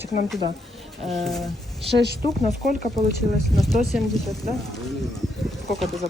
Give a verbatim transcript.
К нам туда. шесть штук на сколько получилось? На сто семьдесят, да? Сколько ты забрал?